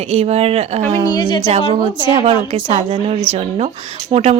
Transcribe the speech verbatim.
এবার যাব হচ্ছে আবার ওকে সাজানোর জন্য। মোটামুটি